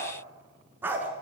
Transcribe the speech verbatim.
(no speech)